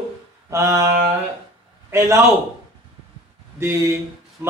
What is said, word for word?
uh, allow the